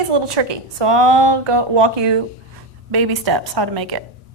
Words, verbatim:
It's a little tricky, so I'll go walk you baby steps how to make it.